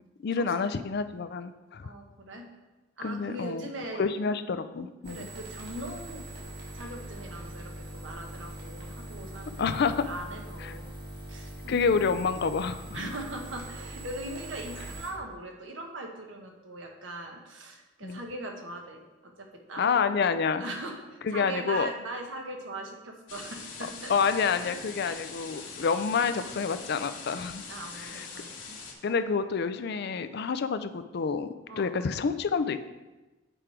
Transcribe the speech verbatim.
일은 안 하시긴 하지만. 어 그래? 아 근데 그 어 요즘에 열심히 하시더라고. 음. 그래 그 장롱 자격증이라면서 이렇게 또 말하더라고. 하고 사람들이 안 해도. 그게 우리 엄마인가 봐. 의미가 있으려나 모르겠어. 또 이런 말 들으면 또 약간 그냥 음. 사기가 좋아돼. 어차피 아 아니야, 따로 아니야. 그게 사기 아니고 나의 나의 사기를 좋아시켰어. 어 아니야, 아니야. 그게 아니고 우리 엄마의 적성에 맞지 않았다. 아 그 근데 그것도 열심히 하셔 가지고 또 또 어. 약간 그 성취감도 있